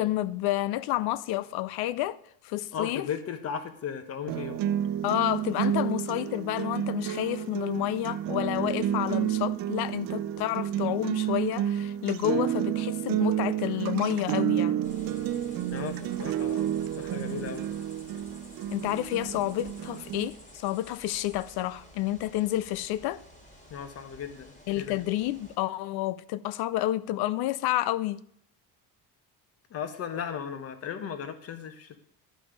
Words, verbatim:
لما بنطلع مصيف او حاجة في اه الصيف. بتنزلي تعرفي ت- تعومي فيهم. اه بتبقى انت المسيطر بقى، اللي هو انت مش خايف من المية ولا واقف على الشط، لا انت بتعرف تعوم شوية لجوه، فبتحس بمتعة المية قوي يعني. اه بصراحة بصراحة جميلة أوي. انت عارف هي صعوبتها في ايه؟ صعوبتها في الشتاء بصراحة، ان انت تنزل في الشتاء. اه صعب جدا جدا. التدريب اه بتبقى صعبة قوي، بتبقى المية ساقعة قوي. اصلا لا، ما انا ما تقريبا ما جربتش انزل في الشتاء.